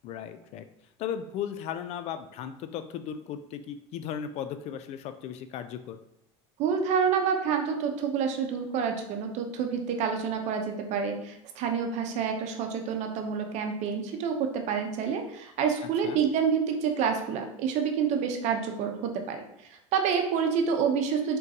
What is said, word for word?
Right, right. তবে ভুল ধারণা বা ভ্রান্ত তথ্য দূর করতে কি, কি ধরনের পদক্ষেপ আসলে সবচেয়ে বেশি কার্যকর? ভুল ধারণা বা ভ্রান্ত তথ্যগুলো আসলে দূর করার জন্য তথ্যভিত্তিক আলোচনা করা যেতে পারে। স্থানীয় ভাষায় একটা সচেতনতামূলক ক্যাম্পেইন সেটাও করতে পারেন চাইলে। আর স্কুলে আচ্ছা। বিজ্ঞান ভিত্তিক যে ক্লাসগুলা এসবই কিন্তু বেশ কার্যকর হতে পারে। তবে পরিচিত ও বিশ্বস্ত